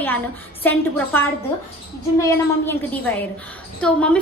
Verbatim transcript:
यान सेंट पूरा फाड़ दो जिन्हें ये ना मम्मी इनके दीवार तो मम्मी